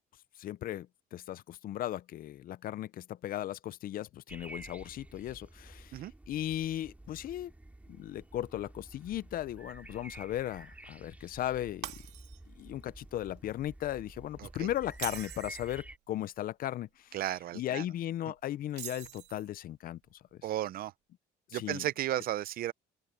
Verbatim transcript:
pues, siempre te estás acostumbrado a que la carne que está pegada a las costillas, pues, tiene buen saborcito y eso. Ujú. Y, pues sí, le corto la costillita, digo, bueno, pues vamos a ver a a ver qué sabe, y y un cachito de la piernita, y dije: "Bueno, pues Okey. primero la carne para saber cómo está la carne". Claro, al Y ahí grano. vino ahí vino ya el total desencanto, ¿sabes? Oh, no. Yo Sí, pensé que ibas e a decir